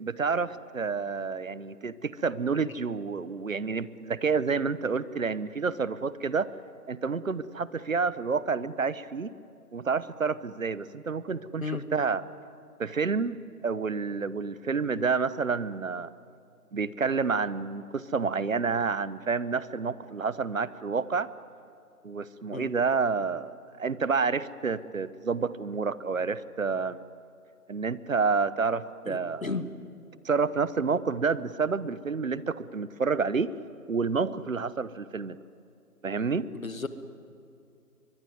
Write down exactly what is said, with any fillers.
بتعرف ت... يعني ت- تكسب نوليدج ويعني ذكاء زي ما انت قلت، لان في تصرفات كده انت ممكن بتتحط فيها في الواقع اللي انت عايش فيه وما تعرفش تتصرف ازاي، بس انت ممكن تكون امم. شفتها في فيلم، وال... والفيلم ده مثلا بيتكلم عن قصة معينة، عن فاهم نفس الموقف اللي حصل معاك في الواقع، واسمه ايه ده، انت بقى عرفت ت- تظبط امورك، او عرفت ان انت تعرف تتصرف في نفس الموقف ده بسبب الفيلم اللي انت كنت متفرج عليه والموقف اللي حصل في الفيلم ده. فاهمني؟ بالظبط.